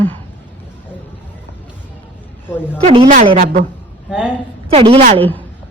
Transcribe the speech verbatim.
ਝੜੀ ਲਾ ਲੈ ਰੱਬ ਹੈ ਝੜੀ ਲਾ ਲੈ